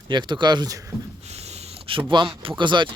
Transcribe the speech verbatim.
як то кажуть, щоб вам показати,